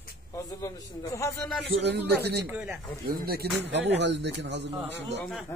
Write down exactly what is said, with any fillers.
Hazırlanışında. Hazırlanışında kullanacak öyle. Önündekinin hamur halindekinin hazırlanışında.